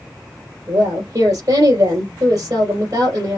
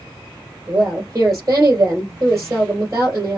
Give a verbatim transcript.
Well, here is Fanny then, who is seldom without an